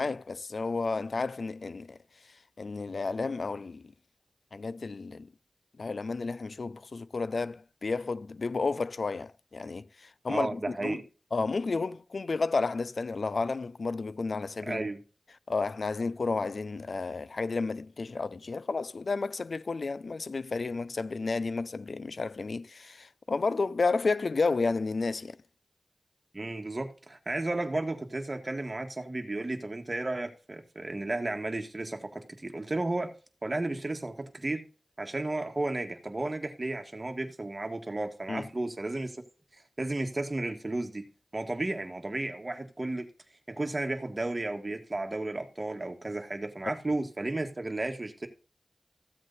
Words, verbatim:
معاك، بس هو انت عارف ان ان ان الاعلام او الحاجات ال- الهيلمان اللي احنا بنشوفه بخصوص الكوره ده بياخد بيبقى اوفر شويه يعني. هما اه، ده ممكن يكون حقيقي. اه ممكن يكون يكون بيغطي على احداث تانية، الله اعلم. ممكن برضه بيكون على سبيل ايوه. اه احنا عايزين كوره وعايزين آه الحاجه دي لما تنتشر او تتشهر خلاص، وده مكسب للكل يعني، مكسب للفريق، مكسب للنادي، مكسب ل- مش عارف لمين. وبرضه بيعرفوا ياكلوا الجو يعني من الناس يعني. امم بالظبط. عايز اقول لك برضو، كنت لسه اتكلم مع واحد صاحبي بيقول لي طب انت ايه رايك في, في ان الاهلي عمال يشتري صفقات كتير؟ قلت له هو هو الاهلي بيشتري صفقات كتير عشان هو هو ناجح. طب هو ناجح ليه؟ عشان هو بيكسب ومعاه بطولات، فمعاه مم. فلوس، فلازم يستثمر. لازم يستثمر الفلوس دي. ما هو طبيعي، ما هو طبيعي واحد كل يعني كل سنه بياخد دوري او بيطلع دوري الابطال او كذا حاجه، فمعاه فلوس، فليه ما يستغلهاش ويشتري؟